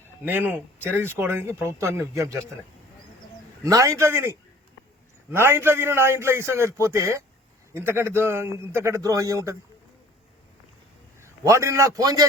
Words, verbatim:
నేను చర్య తీసుకోవడానికి ప్రభుత్వాన్ని విజ్ఞప్తి చేస్తాను. నా ఇంట్లో తిని నా ఇంట్లో తిని నా ఇంట్లో ఇష్టం కలిపిపోతే ఇంతకంటే ఇంతకంటే ద్రోహం ఏముంటుంది? వాటిని నాకు ఫోన్ చేసి